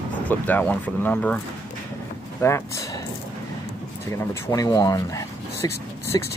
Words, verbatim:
Flip that one for the number. That. Ticket number twenty-one. Six, sixteen.